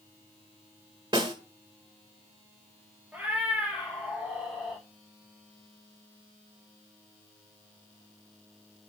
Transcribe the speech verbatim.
(no speech)